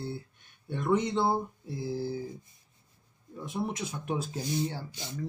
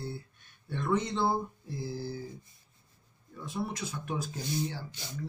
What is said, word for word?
eh, el ruido, eh, son muchos factores que a mí, a, a mí